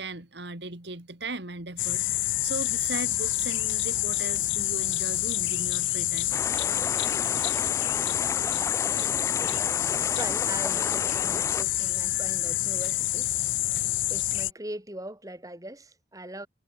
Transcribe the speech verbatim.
can uh, dedicate the time and effort. So, beside books and music, what else do you enjoy doing in your free time? Well, I enjoy reading, cooking, and trying out new recipes. It's my creative outlet, I guess. I love